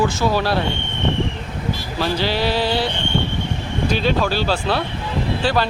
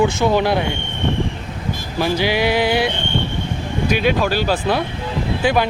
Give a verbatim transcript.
road show होणार आहे, म्हणजे ट्रिडेंट हॉटेलपासनं ते